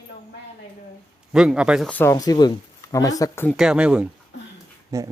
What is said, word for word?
ลงแม่อะไรเลยวึ่งเอาไปสักซองสิวึ่งเอามาสักครึ่งแก้วไม่วึ่ง